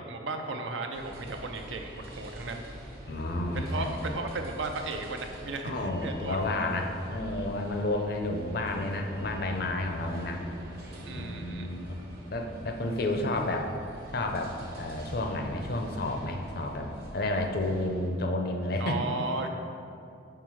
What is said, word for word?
หมู่บ้านคนมหานี่ผมมีแต่คนเก่งคนโหดทั้งนั้นเป็นเพราะเป็นเพราะมันเป็นหมู่บ้านพระเอกวันนะมีแต่มีแต่ตัวร้านะเออมันรวมในหมู่บ้านเลยนะบ้านใบไม้ของเรานะแล้วแล้วคุณฟิวชอบแบบชอบแบบช่วงไหนในช่วงสอบไหมสอบแบบอะไรอะไรจูนโจนินเลย